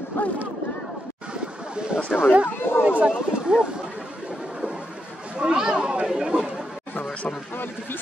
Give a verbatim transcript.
Das ist ja mal. Ja, exakt. Aber die